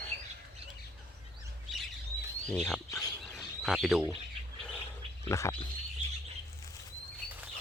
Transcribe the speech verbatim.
นี่ครับพาไปดูนะครับ